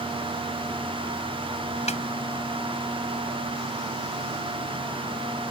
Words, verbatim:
(no speech)